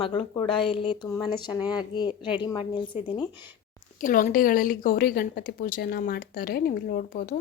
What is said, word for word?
ಮಗಳು ಕೂಡ ಇಲ್ಲಿ ತುಂಬಾ ಚೆನ್ನಾಗಿ ರೆಡಿ ಮಾಡಿ ನಿಲ್ಲಿಸಿದ್ದೀನಿ. ಕೆಲವು ಅಂಗಡಿಗಳಲ್ಲಿ ಗೌರಿ ಗಣಪತಿ ಪೂಜೆನ ಮಾಡ್ತಾರೆ, ನಿಮಗೆ ನೋಡ್ಬೋದು.